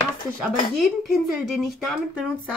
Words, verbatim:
fantastisch. Aber jeden Pinsel, den ich damit benutze,